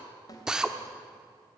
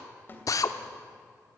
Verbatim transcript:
(no speech)